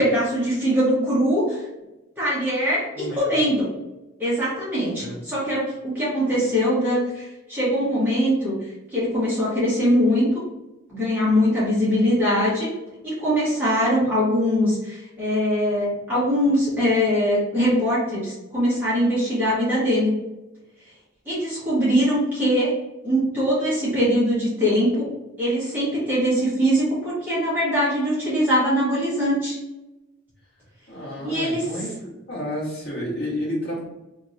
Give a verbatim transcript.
pedaço de fígado cru, talher e comendo. Exatamente. Só que é o que, o que aconteceu, da, chegou um momento que ele começou a crescer muito, ganhar muita visibilidade e começaram alguns, é, alguns é, repórteres começaram a investigar a vida dele e descobriram que em todo esse período de tempo ele sempre teve esse físico porque na verdade ele utilizava anabolizante. E Ah, então é eles fácil. E- e- Ele